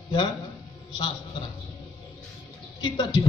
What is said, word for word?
ya sastra. Kita di